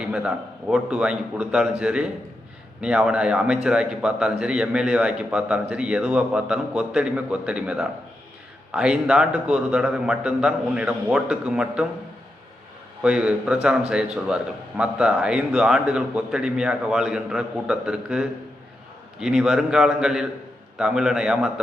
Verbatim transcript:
தான். ஓட்டு வாங்கி கொடுத்தாலும் சரி, நீ அவனை அமைச்சராக்கி பார்த்தாலும் சரி, எம்எல்ஏ ஆக்கி பார்த்தாலும் சரி, எதுவாக பார்த்தாலும் கொத்தடிமை கொத்தடிமை தான். ஐந்தாண்டுக்கு ஒரு தடவை மட்டும்தான் உன்னிடம் ஓட்டுக்கு மட்டும் போய் பிரச்சாரம் செய்ய சொல்வார்கள். மற்ற ஐந்து ஆண்டுகள் கொத்தடிமையாக வாழ்கின்ற கூட்டத்திற்கு இனி வருங்காலங்களில் தமிழனை ஏமாற்ற